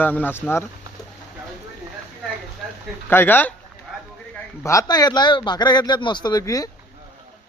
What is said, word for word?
आम्ही नाचणार. काय काय भात नाही घेतलाय, भाकऱ्या घेतल्यात मस्तपैकी.